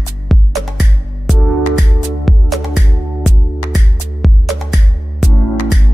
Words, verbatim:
(no speech)